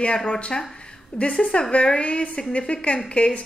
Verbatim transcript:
Rocha. This is a very significant case